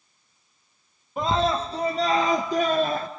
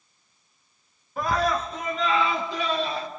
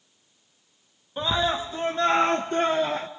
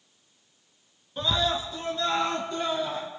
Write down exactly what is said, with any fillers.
Fire for mountain!